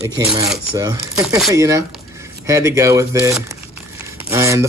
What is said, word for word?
it came out. So, you know, had to go with it. And the